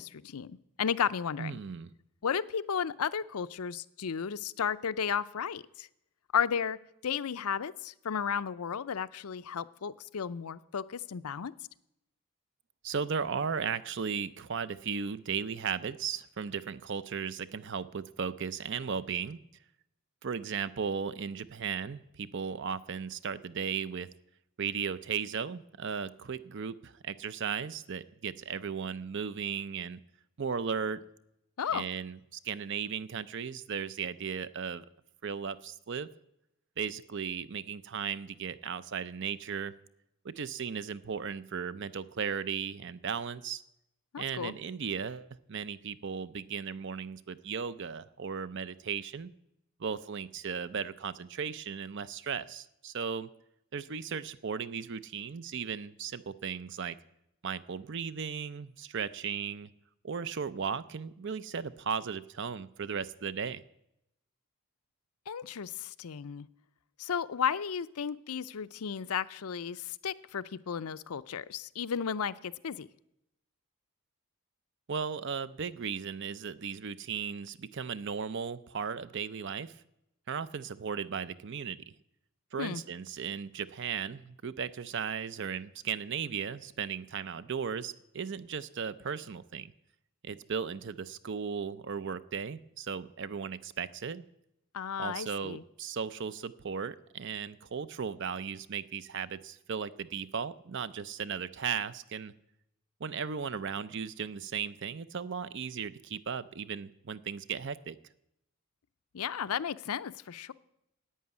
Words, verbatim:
this routine. And it got me wondering, Hmm. what do people in other cultures do to start their day off right? Are there daily habits from around the world that actually help folks feel more focused and balanced? So, there are actually quite a few daily habits from different cultures that can help with focus and well being. For example, in Japan, people often start the day with Radio Teizo, a quick group exercise that gets everyone moving and more alert. Oh, In Scandinavian countries, there's the idea of friluftsliv, basically making time to get outside in nature, which is seen as important for mental clarity and balance. that's And in cool. India, many people begin their mornings with yoga or meditation, both linked to better concentration and less stress. So there's research supporting these routines, even simple things like mindful breathing, stretching, or a short walk can really set a positive tone for the rest of the day. Interesting. So, why do you think these routines actually stick for people in those cultures, even when life gets busy? Well, a big reason is that these routines become a normal part of daily life and are often supported by the community. For Hmm, instance, in Japan, group exercise, or in Scandinavia, spending time outdoors isn't just a personal thing. It's built into the school or workday, so everyone expects it. ah, I see. Also, social support and cultural values make these habits feel like the default, not just another task. And when everyone around you is doing the same thing, it's a lot easier to keep up even when things get hectic. Yeah, that makes sense for sure.